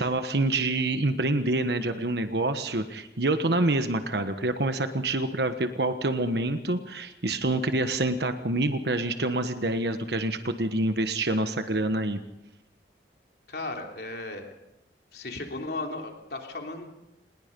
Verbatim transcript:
tava a fim de empreender, né, de abrir um negócio, e eu tô na mesma, cara. Eu queria conversar contigo para ver qual é o teu momento, e se tu não queria sentar comigo para a gente ter umas ideias do que a gente poderia investir a nossa grana aí. Cara, é, você chegou no, no- tá chamando.